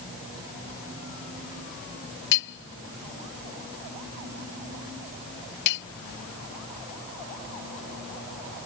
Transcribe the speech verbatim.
(no speech)